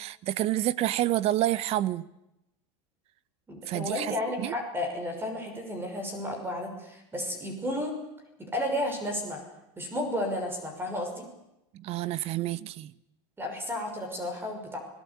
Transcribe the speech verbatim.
ده كان له ذكرى حلوة، ده الله يرحمه. فدي والله انت عندك حساسيات. حق، انا فاهمه حته ان احنا نسمع اكبر عدد، بس يكونوا، يبقى انا جاي عشان اسمع، مش مجبر ان انا اسمع، فاهمه قصدي؟ اه انا فهماكي. لا بحسها عقده بصراحه وبتعب.